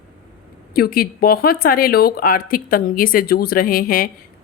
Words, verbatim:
क्योंकि बहुत सारे लोग आर्थिक तंगी से जूझ रहे हैं।